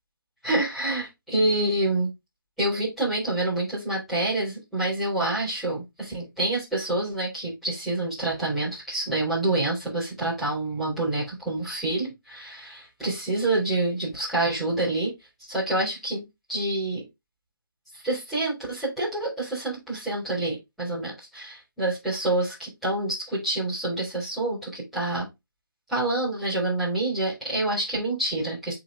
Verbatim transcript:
E eu vi também, tô vendo muitas matérias, mas eu acho, assim, tem as pessoas, né, que precisam de tratamento, porque isso daí é uma doença, você tratar uma boneca como filho, precisa de, de buscar ajuda ali, só que eu acho que de sessenta, setenta, sessenta por cento ali, mais ou menos, das pessoas que estão discutindo sobre esse assunto, que tá falando, né, jogando na mídia, eu acho que é mentira,